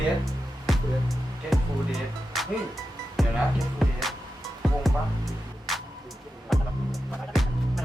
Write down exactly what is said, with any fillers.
เดสเกตฟูเดสเฮ้ยเดี๋ยวนะเกตฟูเดสงงปะ